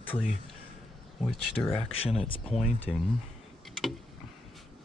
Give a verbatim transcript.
which direction it's pointing.